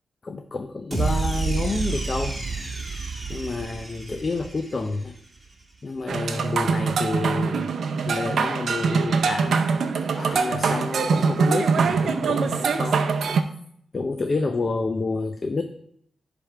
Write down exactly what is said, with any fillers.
cũng cũng cũng có ngốn được câu, nhưng mà chủ yếu là cuối tuần. Nhưng mà mùa này thì là đang mùa tạm, là xong không có nước. Chủ chủ yếu là mùa mùa kiểu nứt